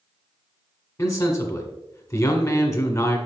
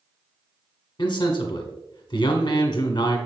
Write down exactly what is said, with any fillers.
Insensibly the young man drew nigh